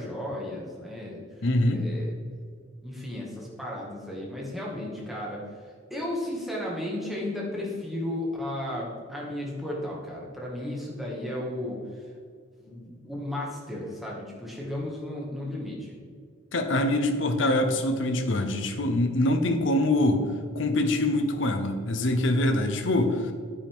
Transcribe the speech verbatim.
joias, né? Uhum. É, enfim, essas paradas aí. Mas realmente, cara, eu sinceramente ainda prefiro a arminha de portal, cara. Pra mim, isso daí é o, o master, sabe? Tipo, chegamos no, no limite. Cara, a arminha de portal é absolutamente God. Tipo, n- não tem como competir muito com ela. Quer dizer que é verdade. Tipo,